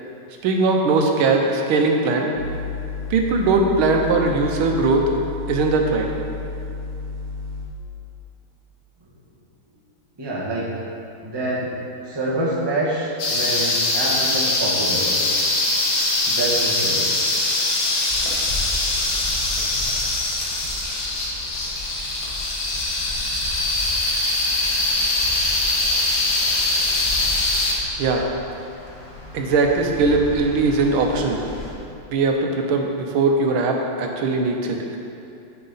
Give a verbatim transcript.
Speaking of no scale, scaling plan, people don't plan for user growth, isn't that right? Yeah, exactly. Scalability isn't optional. We have to prepare before your app actually needs it.